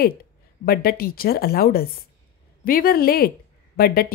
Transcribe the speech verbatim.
But the teacher allowed us. We were late, but the